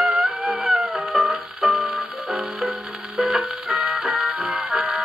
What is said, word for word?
(no speech)